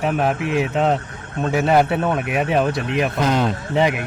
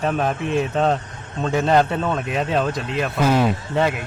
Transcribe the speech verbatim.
ਮੈਂ ਵੀ ਇਹ ਤਾਂ ਮੁੰਡੇ ਨਹਿਰ ਤੇ ਨਹਾਉਣ ਗਿਆ ਤੇ ਆਓ ਚੱਲੀਏ ਆਪਾਂ ਲੈ ਗਏ।